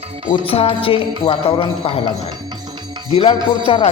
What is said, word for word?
उत्साहाचे वातावरण पाहायला मिळाले. दिलालपूरचा